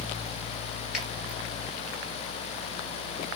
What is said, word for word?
(no speech)